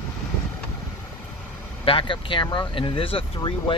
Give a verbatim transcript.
backup camera, and it is a three-way